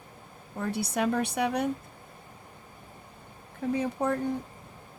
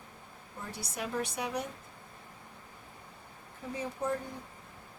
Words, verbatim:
or December seventh could be important.